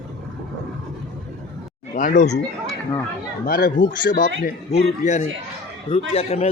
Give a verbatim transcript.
ગાંડો છું. મારે ભૂખ છે બાપને, ભૂ રૂપિયાની. રૂપિયા કે મેં